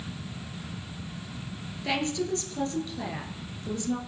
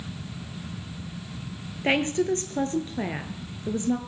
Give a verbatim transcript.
Thanks to this pleasant plan, it was not